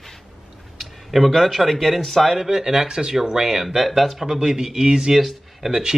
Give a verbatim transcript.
And we're gonna try to get inside of it and access your RAM. That, that's probably the easiest and the cheapest